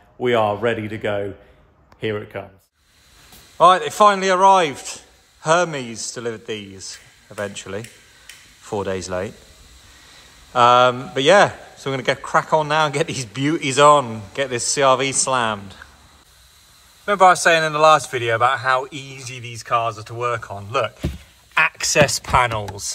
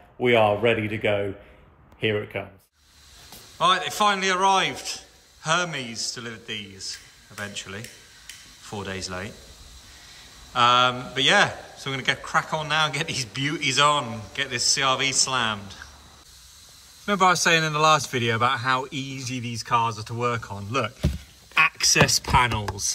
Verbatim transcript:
We are ready to go. Here it comes. Right, they finally arrived. Hermes delivered these eventually, four days late. Um, but yeah, so we're going to get crack on now and get these beauties on, get this C R V slammed. Remember I was saying in the last video about how easy these cars are to work on? Look, access panels.